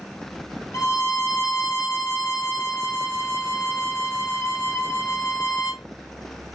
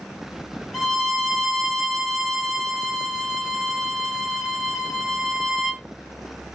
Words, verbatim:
(no speech)